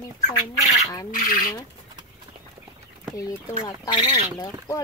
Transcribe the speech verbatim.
Phơi mua ăn gì nữa thì tôi là tao nó là lớn quá.